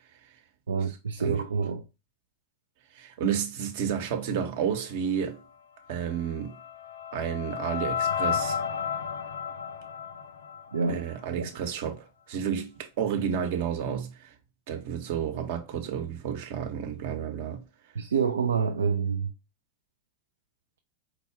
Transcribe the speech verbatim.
Und ich sehe auch immer. Und ist, dieser Shop sieht auch aus wie ähm, ein AliExpress Ja, äh, AliExpress-Shop. Sieht wirklich original genauso aus. Da wird so Rabattcodes irgendwie vorgeschlagen und bla bla bla. ich sehe auch immer, ähm,